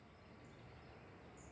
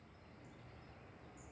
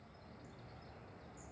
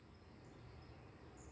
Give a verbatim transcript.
(no speech)